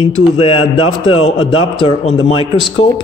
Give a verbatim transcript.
into the adapter, adapter on the microscope.